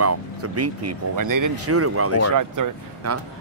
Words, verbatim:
well to beat people, and they didn't shoot it well. They or, shot third. Huh?